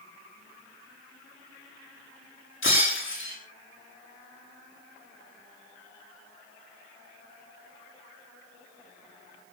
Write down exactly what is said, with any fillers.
(no speech)